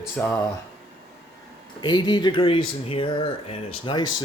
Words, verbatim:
It's uh, eighty degrees in here, and it's nice